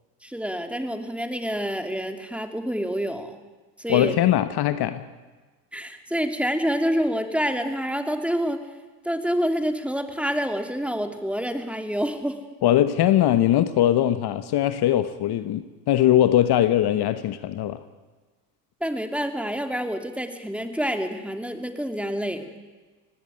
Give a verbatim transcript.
是的，但是我旁边那个人他不会游泳，所以我的天呐，他还敢！所以全程就是我拽着他，然后到最后到最后他就成了趴在我身上，我驮着他游。我的天呐，你能驮得动他？虽然水有浮力，但是如果多加一个人也还挺沉的吧？但没办法，要不然我就在前面拽着他，那那更加累。